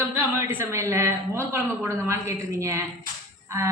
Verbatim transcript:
அம்மா வீட்டு சமையலில் மோர் குழம்பு போடுங்கம்மான்னு கேட்டிருந்தீங்க.